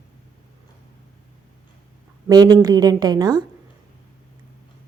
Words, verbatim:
main ingredient అయిన